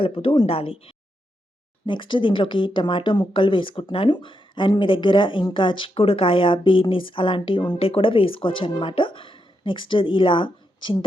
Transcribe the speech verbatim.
కలుపుతూ ఉండాలి. నెక్స్ట్ దీంట్లోకి టమాటో ముక్కలు వేసుకుంటున్నాను. అండ్ మీ దగ్గర ఇంకా చిక్కుడుకాయ, బీర్నీస్ అలాంటివి ఉంటే కూడా వేసుకోవచ్చు అనమాట. నెక్స్ట్ ఇలా చింత